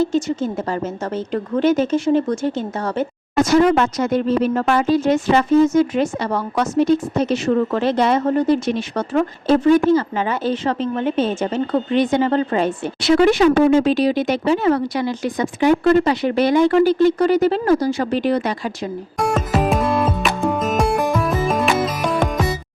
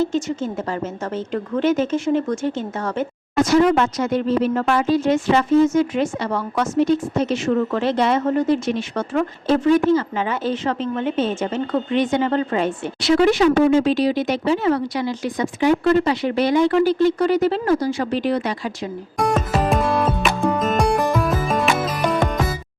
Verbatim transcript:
কিছু কিনতে পারবেন, তবে একটু ঘুরে দেখে শুনে বুঝে কিনতে হবে। তাছাড়াও বাচ্চাদের বিভিন্ন পার্টি ড্রেস, রাফিউজি ড্রেস এবং কসমেটিক্স থেকে শুরু করে গায়ে হলুদের জিনিসপত্র এভরিথিং আপনারা এই শপিং মলে পেয়ে যাবেন খুব রিজনেবল প্রাইসে। আশা করি সম্পূর্ণ ভিডিওটি দেখবেন এবং চ্যানেলটি সাবস্ক্রাইব করে পাশের বেল আইকনটি ক্লিক করে দেবেন নতুন সব ভিডিও দেখার জন্য।